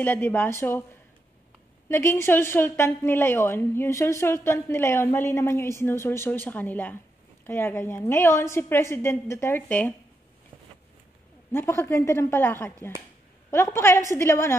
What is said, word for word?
sila, diba? So, naging sulsultant nila yon. Yung sulsultant nila yon, mali naman yung isinusulsul sa kanila. Kaya ganyan. Ngayon, si President Duterte, napakaganda ng palakad niya. Wala ko pa kailam sa dilawan, ha?